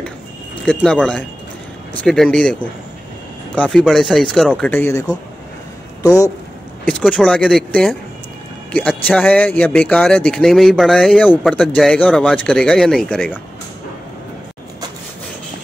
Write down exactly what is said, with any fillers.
कितना बड़ा है, इसकी डंडी देखो, काफ़ी बड़े साइज़ का रॉकेट है ये देखो। तो इसको छोड़ा के देखते हैं कि अच्छा है या बेकार है, दिखने में ही बड़ा है या ऊपर तक जाएगा और आवाज़ करेगा या नहीं करेगा।